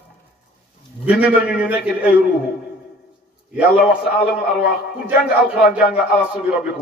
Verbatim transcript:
bind nañu ñu nekk di ay ruuxu yàlla wax sa alamul arwaax ku jàng alquran jàng alastu bi rabbikum